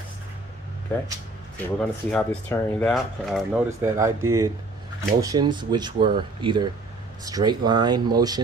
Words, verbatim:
Okay, so we're going to see how this turned out. Uh, notice that I did motions which were either straight line motions